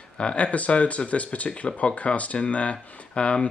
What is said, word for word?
uh, episodes of this particular podcast in there. Um,